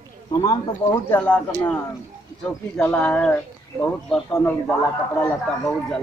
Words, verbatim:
सामान तो बहुत जला, चौकी जला है, बहुत बर्तन जला, कपड़ा लत्ता बहुत जला।